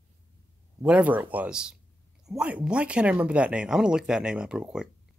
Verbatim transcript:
whatever it was. Why, why can't I remember that name? I'm going to look that name up real quick.